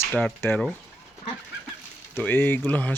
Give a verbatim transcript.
চার তেরো। তো এইগুলো হাঁস